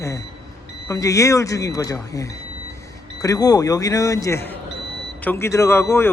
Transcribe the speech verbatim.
예. 그럼 이제 예열 중인 거죠. 예. 그리고 여기는 이제 전기 들어가고